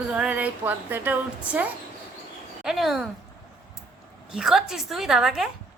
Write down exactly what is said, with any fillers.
ঘরের এই পর্দাটা উঠছে। এনু কি করছিস তুই দাদাকে?